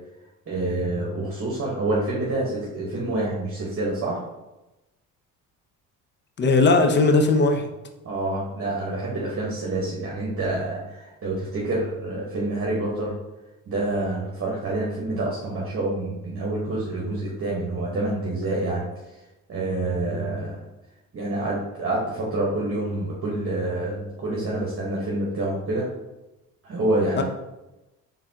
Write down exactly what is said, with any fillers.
آه وخصوصا هو الفيلم ده سلس... فيلم واحد مش سلسلة، صح؟ إيه، لا الفيلم ده فيلم واحد. اه لا، انا بحب الافلام السلاسل. يعني انت لو تفتكر فيلم هاري بوتر ده، انا اتفرجت عليه الفيلم ده اصلا بعشقه من, من اول جزء للجزء الثامن، هو ثمان اجزاء يعني. آه يعني قعدت قعدت فترة كل يوم، كل آه كل سنة بستنى الفيلم بتاعه كده. هو يعني